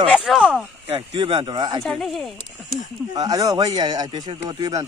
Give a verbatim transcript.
别说。哎，对半多了，哎，对。啊，这个我也哎，别说多对半。